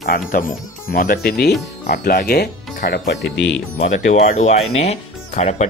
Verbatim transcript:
అంతము. మొదటిది అట్లాగే కడపటిది. మొదటివాడు ఆయనే, కడపటి